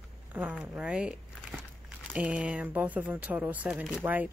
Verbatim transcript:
All right. And both of them total seventy wipes.